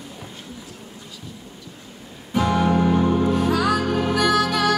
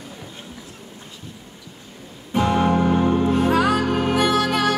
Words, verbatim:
(no speech)